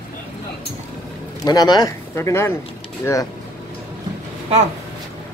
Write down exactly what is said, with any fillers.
Mình làm á, cho cái nến. Yeah. Không.